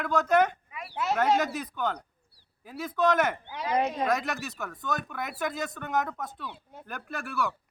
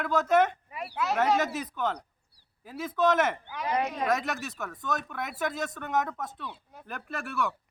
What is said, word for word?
పోతే right leg తీసుకోవాలి. ఏం తీసుకోవాలి? రైట్ లెగ్ తీసుకోవాలి. సో ఇప్పుడు రైట్ సైడ్ చేస్తున్నాం కాబట్టి ఫస్ట్ లెఫ్ట్ లెగ్ ఇగో